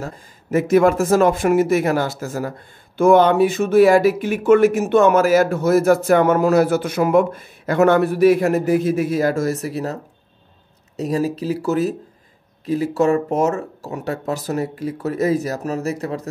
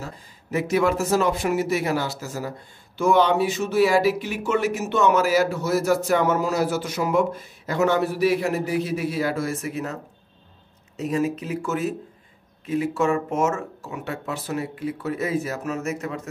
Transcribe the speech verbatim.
না, দেখতে পারতেছেন অপশন কিন্তু এখানে আসতেছে না। তো আমি শুধু অ্যাডে ক্লিক করলে কিন্তু আমার অ্যাড হয়ে যাচ্ছে আমার মনে হয় যত সম্ভব। এখন আমি যদি এখানে দেখি দেখি অ্যাড হয়েছে কিনা, এখানে ক্লিক করি, ক্লিক করার পর কন্ট্যাক্ট পারসনে ক্লিক করি, এই যে আপনারা দেখতে পারতেছেন